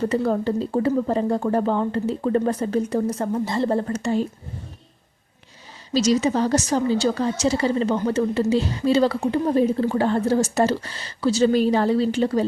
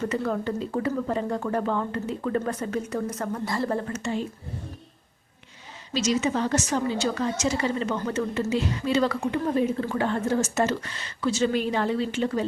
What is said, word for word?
అద్భుతంగా ఉంటుంది. కుటుంబ పరంగా కూడా బాగుంటుంది. కుటుంబ సభ్యులతో ఉన్న సంబంధాలు బలపడతాయి. మీ జీవిత భాగస్వామి నుంచి ఒక ఆశ్చర్యకరమైన బహుమతి ఉంటుంది. మీరు ఒక కుటుంబ వేడుకను కూడా హాజరు వస్తారు. కుజుడు మీ నాలుగు ఇంట్లోకి